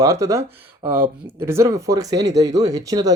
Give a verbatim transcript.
ಭಾರತದ reserve forex ಏನಿದೆ ಇದು ಹೆಚ್ಚಿನದಾಗಿ